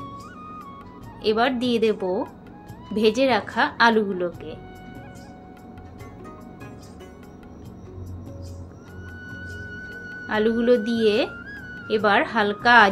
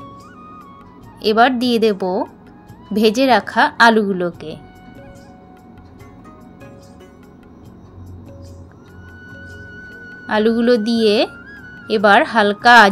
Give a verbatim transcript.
এবার দিয়ে দেব ভেজে রাখা আলুগুলোকে। আলুগুলো দিয়ে এবার হালকা